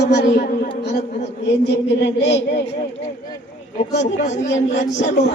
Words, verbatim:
మరి ఏం చెప్పారంటే ఒక పదిహేను లక్షలు